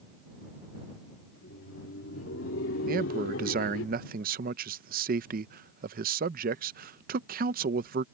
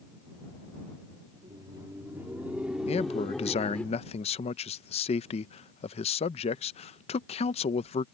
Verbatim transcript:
The emperor, desiring nothing so much as the safety of his subjects, took counsel with Vercingetorix